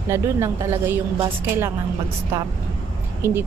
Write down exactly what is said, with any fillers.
na doon lang talaga yung bus kailangang mag-stop. Hindi